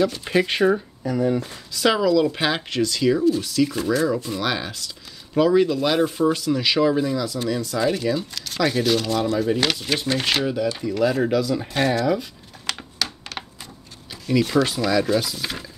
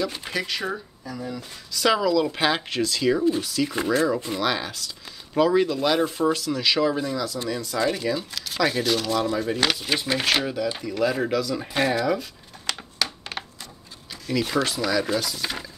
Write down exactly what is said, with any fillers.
Yep, picture, and then several little packages here. Ooh, secret rare, open last. But I'll read the letter first and then show everything that's on the inside again, like I do in a lot of my videos. So just make sure that the letter doesn't have any personal addresses